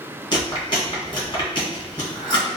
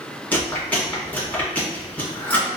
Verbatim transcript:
(no speech)